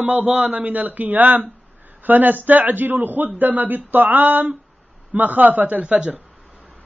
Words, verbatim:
رمضان من القيام فنستعجل الخدم بالطعام مخافة الفجر